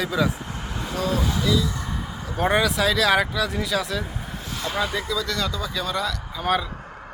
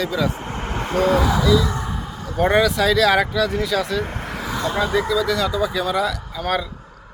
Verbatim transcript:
Cypress. তো এই বর্ডারের সাইডে আরেকটা জিনিস আছে, আপনারা দেখতে পাচ্ছেন অথবা ক্যামেরা আমার